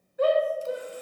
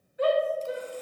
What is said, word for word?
(no speech)